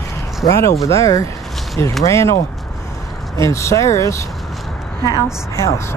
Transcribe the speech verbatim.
Right over there is Randall and Sarah's house. House.